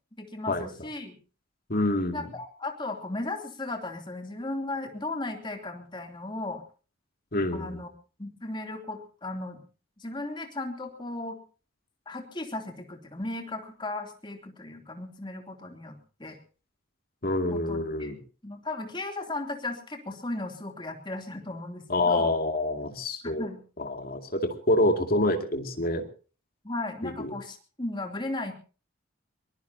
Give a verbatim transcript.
できますはいはい。し、うなんか、ん。あとはこう目指す姿ですよね。自分がどうなりたいかみたいのを、うん。あの、見つめるこ、あの、自分でちゃんとこう、はっきりさせていくっていうか、明確化していくというか、見つめることによって、うことで、ん。まあ多分経営者さんたちは結構そういうのをすごくやってらっしゃると思うんですあけど、あ、そうか。そうやって心を整えていくんですね。はい。なんかこう、日々。芯がぶれない